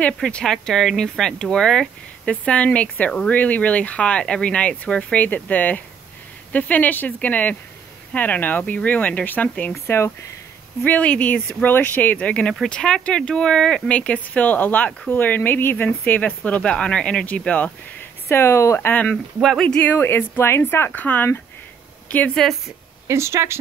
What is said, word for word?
To protect our new front door, the sun makes it really, really hot every night, so we're afraid that the the finish is gonna, I don't know, be ruined or something. So really these roller shades are gonna protect our door, make us feel a lot cooler, and maybe even save us a little bit on our energy bill. So um, what we do is blinds dot com gives us instructions